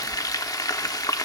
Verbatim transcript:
(no speech)